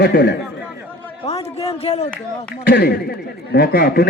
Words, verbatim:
पटोला पांच गेम खेलो खेले मौका